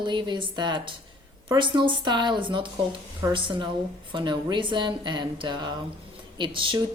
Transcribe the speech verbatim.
believe is that personal style is not called personal for no reason, and uh, it should